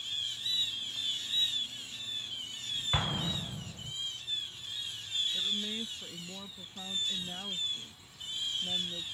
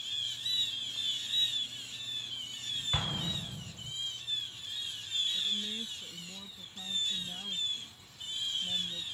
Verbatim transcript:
It remains for a more profound analysis. None makes